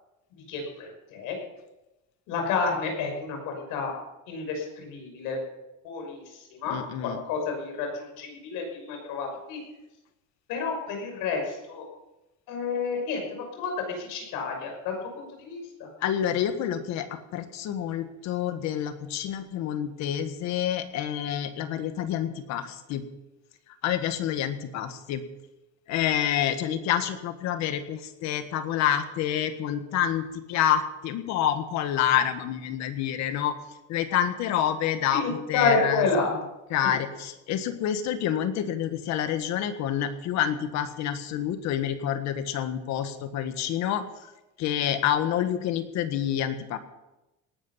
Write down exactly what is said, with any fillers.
vi chiedo perché. La carne è di una qualità indescrivibile, buonissima, mm-hmm. qualcosa di irraggiungibile, di mai provato qui, però per il resto, eh, niente, l'ho trovata deficitaria dal tuo punto di vista. Allora, io quello che apprezzo molto della cucina piemontese è la varietà di antipasti. A me piacciono gli antipasti. Eh, cioè mi piace proprio avere queste tavolate con tanti piatti, un po', un po' all'araba mi viene da dire, no? Dove hai tante robe da poter sboccare. E su questo il Piemonte credo che sia la regione con più antipasti in assoluto. Io mi ricordo che c'è un posto qua vicino che ha un all you can eat di antipasti.